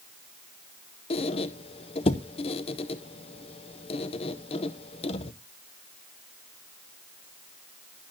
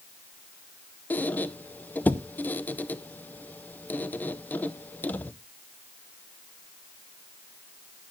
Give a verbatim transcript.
(no speech)